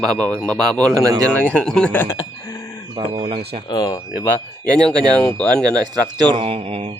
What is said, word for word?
Mababaw, mababaw lang, nandiyan lang yan. Mm. Mababaw lang siya. Oh, di ba? Yan yung kanyang mm. kuan, ganang structure. Oo, oo.